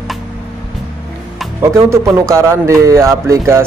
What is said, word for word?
Oke, untuk penukaran di aplikasi